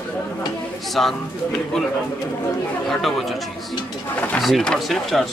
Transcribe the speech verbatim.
सन बिल्कुल हटो वो जो चीज़, सिर्फ और सिर्फ चार